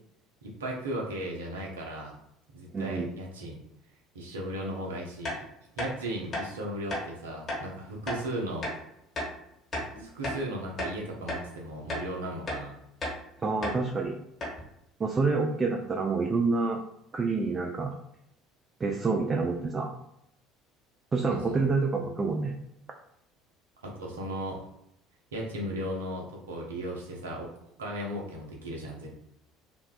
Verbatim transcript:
いっぱい食うわけじゃないから絶対家賃一生無料の方がいいし、家賃一生無料ってさ、なんか複数の複数のなんか家とか持ってても無料なのかな。ああ、確かに。まあ、それ OK だったらもういろんな国になんか別荘みたいなの持ってさ、そしたらホテル代とかもかもんね。あとその家賃無料のとこを利用してさ、お金儲けもできるじゃん。絶